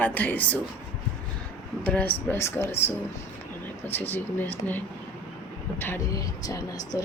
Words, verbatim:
થઈશું, brush brush કરશું અને પછી જિગ્નેશને ઉઠાડીએ, ચા નાસ્તો